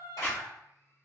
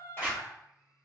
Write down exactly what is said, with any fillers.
(no speech)